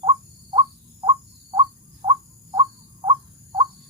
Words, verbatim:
(no speech)